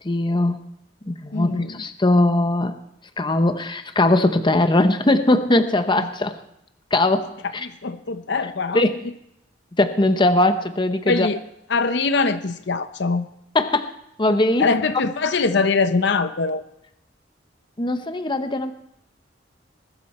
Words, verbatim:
Dio, no, Mm. piuttosto scavo, scavo sottoterra, non ce la faccio. Scavo, Scavo sottoterra. sì, cioè, non ce la faccio, te lo dico già. Quelli arrivano e ti schiacciano. Va Sarebbe più benissimo. facile salire su un albero. Non sono in grado di...